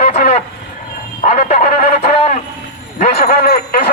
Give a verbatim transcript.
আমি তখনই বলেছিলাম যে সেখানে